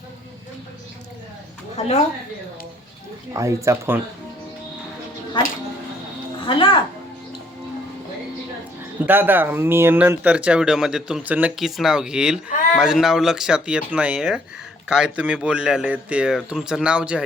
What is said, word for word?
Hello आईचा phone. Hello दादा, मी नंतरच्या व्हिडिओमध्ये तुमचं नक्कीच नाव घेईल. माझं नाव लक्षात येत नाहीये, काय तुम्ही बोललेले ते तुमचं नाव जे आहे